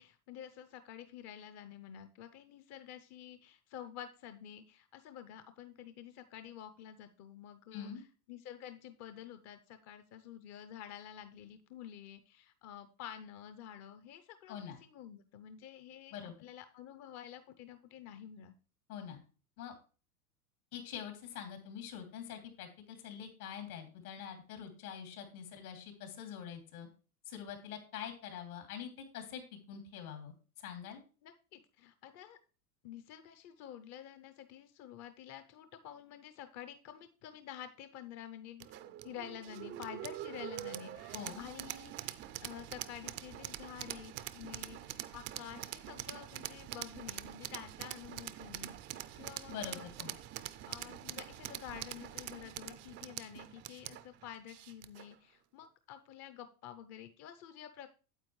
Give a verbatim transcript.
म्हणजे असं सकाळी फिरायला जाणे म्हणा किंवा काही निसर्गाशी संवाद साधणे. असं बघा, आपण कधी-कधी सकाळी वॉकला जातो. मग अ, हं. निसर्गात जे बदल होतात, सकाळचा सूर्य, झाडाला लागलेली फुले, अ, पानं, झाडं हे सगळं हो ना. मिसिंग होऊन जातं. म्हणजे हे बरोबर. आपल्याला अनुभवायला कुठे ना कुठे नाही मिळत. हो ना. मग एक शेवटचं सांगा तुम्ही श्रोत्यांसाठी प्रॅक्टिकल सल्ले काय द्याल? उदाहरणार्थ रोजच्या आयुष्यात निसर्गाशी कसं जोडायचं? सुरुवातीला काय करावं आणि ते कसे टिकून ठेवावं? सांगाल? नक्कीच. आता निसर्गाशी जोडलं जाण्यासाठी सुरुवातीला छोटं पाऊल म्हणजे सकाळी कमीत कमी दहा ते पंधरा मिनिट फिरायला जाणे, पायदळ फिरायला जाणे हो. आणि अ, सकाळचे जे झाडे, फुले, आकाश हे सगळं म्हणजे बघणे, म्हणजे त्याचा अनुभव घेणे किंवा मग अ, बरोबर. हो. अ, समजा एखादं गार्डन असेल घराजवळ तिथे जाणे, तिथे असं पायदळ फिरणे, मग आपल्या गप्पा वगैरे किंवा सूर्यप्रकाश